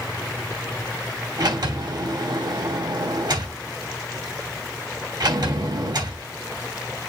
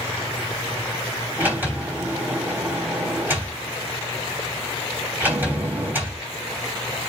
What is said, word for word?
(no speech)